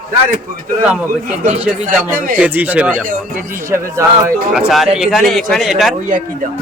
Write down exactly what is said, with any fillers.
KG হিসেবে KG হিসেবে আচ্ছা, আর এখানে এখানে এটার ওই একই দাম।